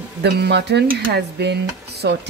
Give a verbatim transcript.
The mutton has been sauteed.